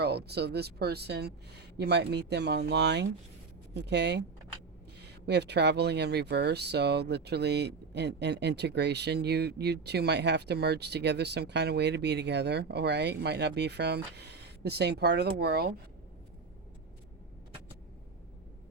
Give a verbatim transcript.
world. So this person, you might meet them online. Okay. We have traveling in reverse, so literally in, in integration. You you two might have to merge together some kind of way to be together. All right, might not be from the same part of the world.